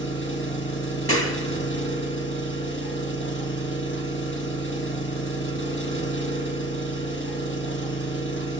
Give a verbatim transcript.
(no speech)